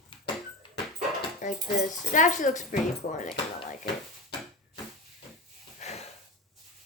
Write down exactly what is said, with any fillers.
like this. It actually looks pretty cool, and I kind of like it.